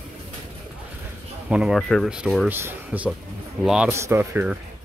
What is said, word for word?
One of our favorite stores. There's a lot of stuff here.